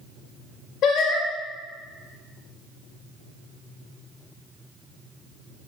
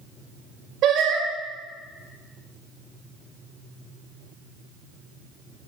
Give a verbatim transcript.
(no speech)